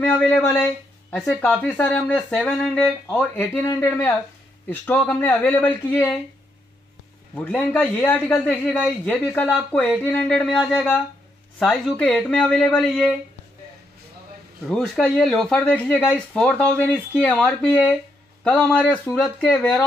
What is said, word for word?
में अवेलेबल है। ऐसे काफ़ी सारे हमने सेवन हंड्रेड और एटीन हंड्रेड में स्टॉक हमने अवेलेबल किए हैं। वुडलैंड का ये आर्टिकल देखिएगा, ये भी कल आपको एटीन हंड्रेड में आ जाएगा। साइज यू के एट में अवेलेबल है। ये रूस का ये लोफर देखिएगा, इस फोर थाउजेंड इसकी एम आर पी है। कल हमारे सूरत के वेयर